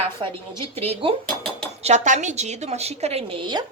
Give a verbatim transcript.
A farinha de trigo já tá medido, uma xícara e meia.